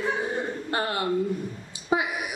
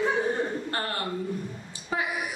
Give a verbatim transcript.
Um, but